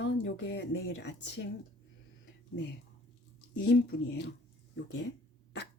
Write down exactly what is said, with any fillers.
요게 내일 아침 네 이 인분이에요. 요게 딱